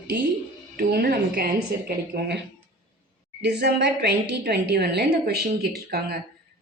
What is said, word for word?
Fifty டூன்னு நமக்கு answer கிடைக்குங்க. டிசம்பர் டுவெண்ட்டி டுவெண்ட்டி ஒன்ல இந்த கொஷின் கேட்டிருக்காங்க.